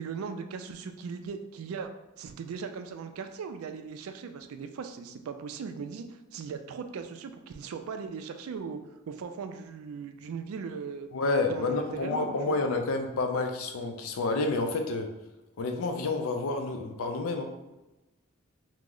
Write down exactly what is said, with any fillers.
le nombre de cas sociaux qu'il y a, qu'il y a, c'était déjà comme ça dans le quartier où il allait les chercher, parce que des fois, c'est c'est pas possible. Je me dis, s'il y a trop de cas sociaux pour qu'ils ne soient pas allés les chercher au, au fin fond du- d'une ville euh, Ouais, dans maintenant pour l'intérêt moi, pour loin. moi, il y en a quand même pas mal qui sont, qui sont allés, mais en fait, euh, honnêtement, viens, on va voir nous, par nous-mêmes, hein.